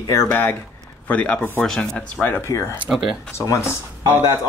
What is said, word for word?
airbag for the upper portion that's right up here. Okay. So once all that's